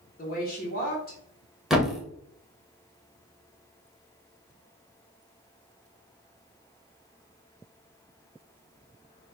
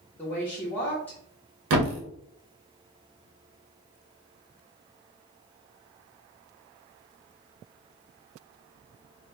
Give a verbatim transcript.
The way she walked.